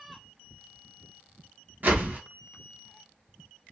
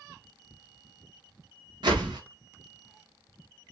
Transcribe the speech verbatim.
(no speech)